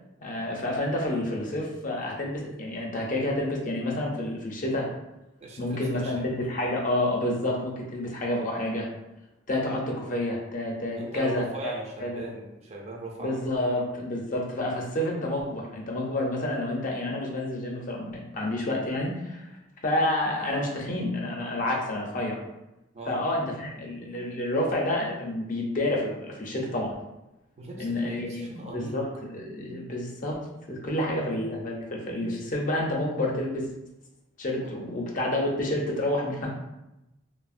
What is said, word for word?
آآ ف فأنت في ال في الصيف هتلبس يعني أنت كده، كده هتلبس يعني مثلًا في ال في الشتا مش ممكن هتلبس مثلًا أشياء. تلبس حاجة آه، آه بالضبط، ممكن تلبس حاجة فوق حاجة، ت تحط كوفية ت ت ممكن كذا الرفايع مش كذا. هيبان مش هيبان رفعة. بالضبط، بالضبط. ف فالصيف أنت مُجبَر، أنت مُجبَر مثلًا لو أنت يعني أنا مش بانزل gym بصرا ما عنديش وقت يعني، فأنا مش تخين، أنا أنا العكس أنا رفيّع، آه. فآه أنت فاهم ال ال الرفع ده بيتدارى في ال في الشتا طبعًا. ولبس إن ال لبس يعني الشتا أنيق. بالضبط، آآ بالضبط، كل حاجة في ال في ال في ال في ال في الصيف بقى أنت مُجبَر تلبس تيشيرت وبتاع ده والتيشيرت تروّح